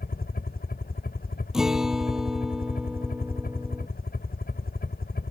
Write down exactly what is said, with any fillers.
(no speech)